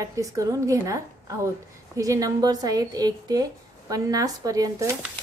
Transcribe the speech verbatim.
Practice करून घेणार आहोत। हे जे नंबर्स आहेत एक ते पन्नास पर्यंत